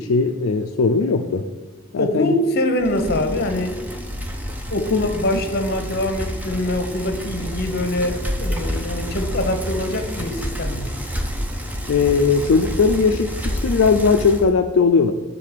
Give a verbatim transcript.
şey e, sorunu yoktu. Zaten... Okul serüveni nasıl abi? Yani okula başlama, devam ettirme, okuldaki ilgiyi böyle e, çabuk adapte olacak bir sistem. Ee, çocukların yaşı küçükse biraz daha çabuk adapte oluyorlar.